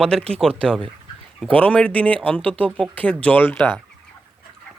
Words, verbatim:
আমাদের কি করতে হবে, গরমের দিনে অন্ততপক্ষে জলটা